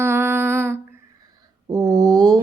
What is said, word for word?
ஓம்